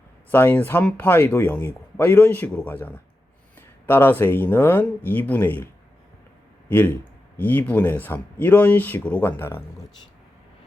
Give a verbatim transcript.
사인 삼 파이도 영이고 막 이런 식으로 가잖아. 따라서 A는 이분의 일, 일, 이분의 삼 이런 식으로 간다라는 거지.